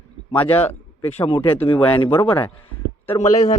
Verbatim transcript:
माझ्यापेक्षा मोठे आहे तुम्ही वयाने, बरोबर आहे. तर मला